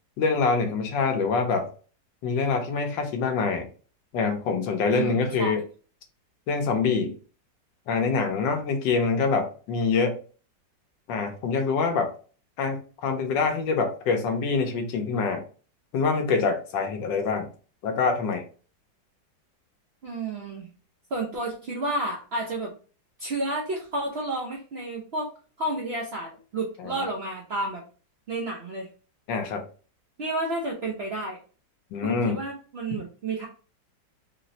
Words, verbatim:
เรื่องราวเหนือธรรมชาติหรือว่าแบบมีเรื่องราวที่ไม่คาดคิดมากมายนะครับผมสนใจเรื่องหอืมนึ่งก็คือใช่เรื่องซอมบี้อ่าในหนังเนาะในเกมมันก็แบบมีเยอะอ่าผมอยากรู้ว่าแบบอ่าความเป็นไปได้ที่จะแบบเกิดซอมบี้ในชีวิตจริงขึ้นมาคุณว่ามันเกิดจากสาเหตุอะไรบ้างแล้วก็ทำไมอืมส่วนตัวคิดว่าอาจจะแบบเชื้อที่เขาทดลองไหมในพวกห้องวิทยาศาสตร์หลุดอ่รอดออกามาตามแบบในหนังเลยอ่าครับนี่ว่าน่าจะเป็นไปได้อืมคิดว่ามันแบบมีทาง